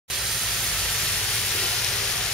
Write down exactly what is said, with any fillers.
(no speech)